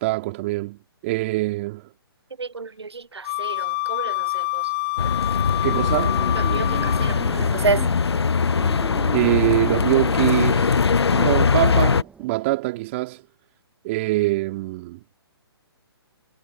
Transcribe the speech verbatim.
Tacos también. Eh, Qué rico unos ñoquis caseros. ¿Cómo los haces vos? ¿Qué cosa? Los ñoquis caseros, ¿cómo los haces? Eh, los gnocchi con papa, batata quizás. eh,